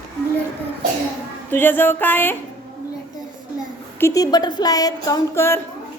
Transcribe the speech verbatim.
तुझ्याजवळ काय आहे? किती बटरफ्लाय आहेत? काउंट कर.